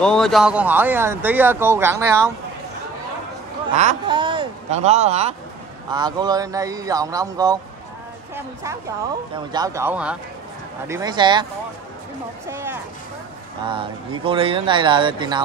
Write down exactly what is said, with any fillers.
Cô cho con hỏi tí, cô gần đây không? Hả? Cần Thơ hả? À, cô lên đây với dọn đông cô? À, xe mười sáu chỗ. Xe mười sáu chỗ hả? À, đi mấy xe? Đi một xe. À, vậy cô đi đến đây là chừng nào?